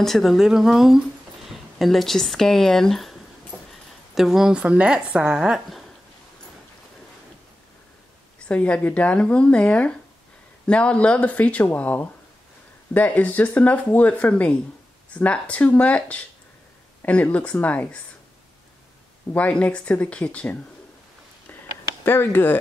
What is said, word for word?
into the living room and let you scan the room from that side. So you have your dining room there. Now I love the feature wall. That is just enough wood for me. It's not too much and it looks nice. Right next to the kitchen. Very good.